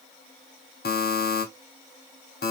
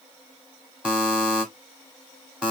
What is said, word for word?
(no speech)